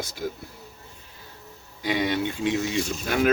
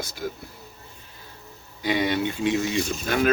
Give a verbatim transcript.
it. And you can either use a blender